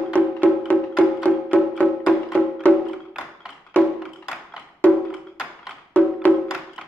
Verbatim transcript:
(no speech)